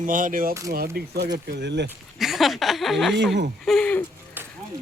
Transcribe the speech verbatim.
મહાદેવ આપનું હાર્દિક સ્વાગત કરે. એટલે હું